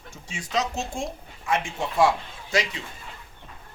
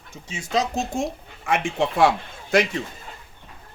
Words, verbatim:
tukiinstock kuku hadi kwa farm. Thank you.